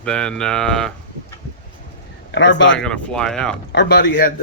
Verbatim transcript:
then uh, and our it's buddy, not going to fly out. Our buddy had